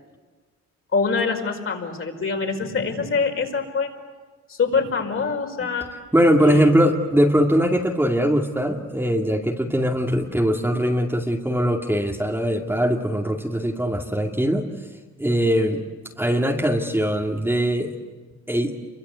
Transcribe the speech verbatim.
O una de las más famosas, que tú digas, mira, esa, se- esa, se- esa fue súper famosa. Bueno, por ejemplo, de pronto una que te podría gustar, eh, ya que tú tienes un, ri- te gusta un ritmo así como lo que es Árabe de Palo y pues un rockcito así como más tranquilo. eh, Hay una canción de